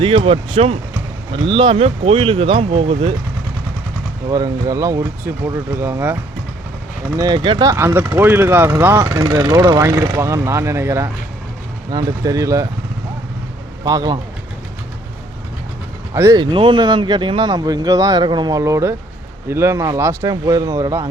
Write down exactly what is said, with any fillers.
அதிகபட்சம் எல்லாமே கோயிலுக்கு தான் போகுது. இவருங்கெல்லாம் உரித்து போட்டுட்ருக்காங்க. என்னைய கேட்டால் அந்த கோயிலுக்காக தான் இந்த லோடை வாங்கியிருப்பாங்கன்னு நான் நினைக்கிறேன். என்னான்னு தெரியல, பார்க்கலாம். அதே இன்னொன்று என்னென்னு கேட்டிங்கன்னா, நம்ம இங்கே தான் இறக்கணுமா லோடு இல்லை? நான் லாஸ்ட் டைம் போயிருந்த ஒரு இடம்